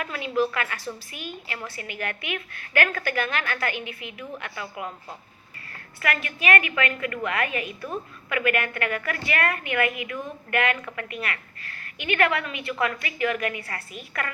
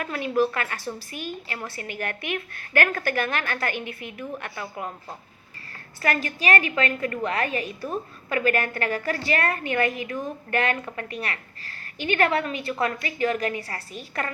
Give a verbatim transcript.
menimbulkan asumsi, emosi negatif, dan ketegangan antar individu atau kelompok. Selanjutnya di poin kedua yaitu perbedaan tenaga kerja, nilai hidup, dan kepentingan. Ini dapat memicu konflik di organisasi karena